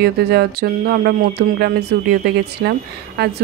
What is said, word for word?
জুডিওতে যাওয়ার জন্য আমরা মধ্যমগ্রামে জুডিওতে গেছিলাম। আর